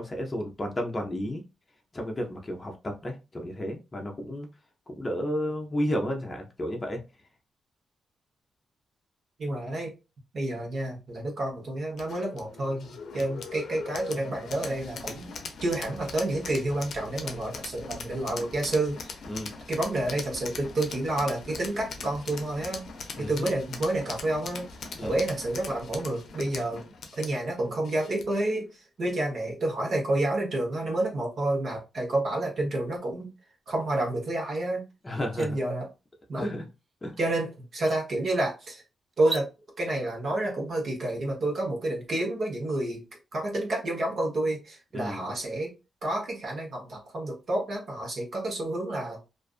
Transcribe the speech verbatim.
sẽ dồn toàn tâm toàn ý trong cái việc mà, kiểu, học tập đấy, kiểu như thế, và nó cũng cũng đỡ nguy hiểm hơn chẳng hạn, kiểu như vậy. Nhưng mà ở đây bây giờ nha, là đứa con của tôi nó mới lớp một thôi, cho nên cái cái cái tôi đang bàn tới ở đây là cũng chưa hẳn là tới những cái kỳ thi quan trọng để mình gọi thật sự là để gọi một gia sư. Ừm. Cái vấn đề ở đây thật sự tôi tôi chỉ lo là cái tính cách con tôi thôi á. Thì tôi mới đề mới đề cập với ông á, cậu bé thật sự rất là mẫu mực. Bây giờ ở nhà nó cũng không giao tiếp với với cha mẹ. Tôi hỏi thầy cô giáo trên trường á, nó mới lớp một thôi mà thầy cô bảo là trên trường nó cũng không hòa đồng được với ai á. Cho nên giờ là mà cho nên sao ta, kiểu như là tôi là cái này là nói ra cũng hơi kỳ kỳ, nhưng mà tôi có một cái định kiến với những người có cái tính cách giống giống con tôi là Ừm. họ sẽ có cái khả năng học tập không được tốt lắm và họ sẽ có cái xu hướng là